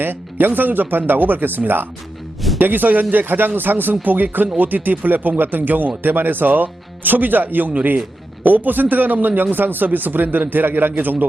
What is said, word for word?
영상을 접한다고 밝혔습니다. 여기서 현재 가장 상승폭이 큰 오티티 플랫폼 같은 경우 대만에서 소비자 이용률이 오 퍼센트가 넘는 영상 서비스 브랜드는 대략 열한 개 정도